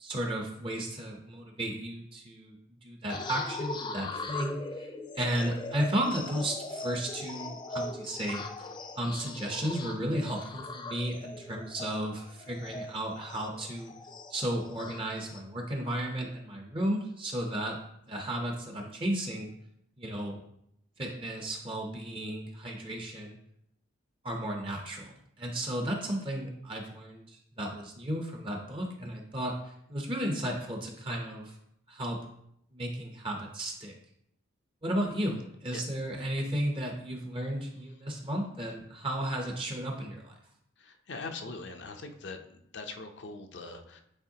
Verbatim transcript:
sort of ways to motivate you to do that action, do that thing. And I found that those first two, how would you say, um, suggestions were really helpful for me in terms of figuring out how to so organize my work environment and my room so that the habits that I'm chasing, you know, fitness, well being, hydration, are more natural. And so that's something I've learned that was new from that book. And I thought it was really insightful to kind of help making habits stick. What about you? Is there anything that you've learned new this month, and how has it showed up in your life? Yeah, absolutely, and I think that that's real cool.